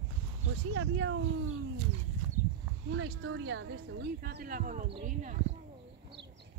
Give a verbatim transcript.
Pues sí, había un, una historia de esto. Uy, fíjate la golondrina.